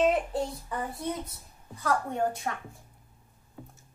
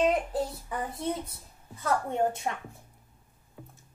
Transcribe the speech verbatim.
Here is a huge Hot Wheel track.